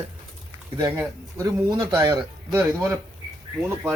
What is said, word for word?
ഇത് എങ്ങനെ ഒരു മൂന്ന് ടയർ ഇത് ഇതുപോലെ മൂന്ന്